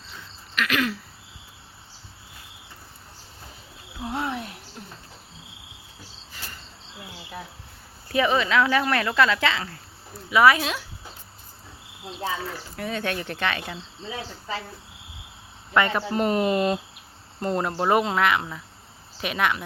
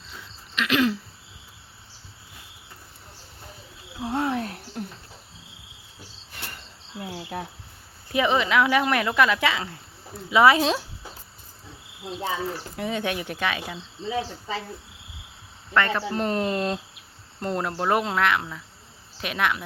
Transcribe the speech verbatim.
โอ้ยแม่ก็เที่ยวเอิญเอาแล้วแม่ลูกการรับจ้างร้อยเหรอห่วงยางอยู่เออแถวอยู่ใกล้ๆกันไม่ได้ไปไปกับหมูหมูนะโบลงน้ำนะเทน้ำ